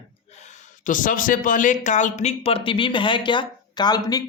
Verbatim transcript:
तो सबसे पहले काल्पनिक प्रतिबिंब है क्या? काल्पनिक